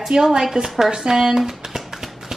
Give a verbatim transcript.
I feel like this person